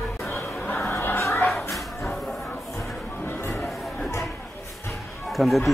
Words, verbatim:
看这地。